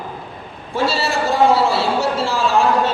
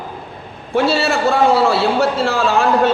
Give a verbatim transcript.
கொஞ்ச நேரம் குர்ஆன் ஓதணும். எண்பத்தி நாலு ஆண்டுகள்